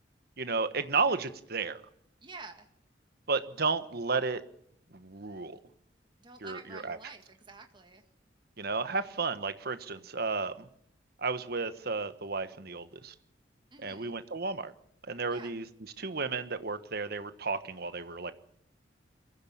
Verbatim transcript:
You know, acknowledge it's there, Yeah. but don't let it rule Don't let your it your run your life. actions. Exactly. You know, have fun. Like for instance, um, I was with uh, the wife and the oldest, and we Mm-hmm. went to Walmart, and there were Yeah. these these two women that worked there. They were talking while they were like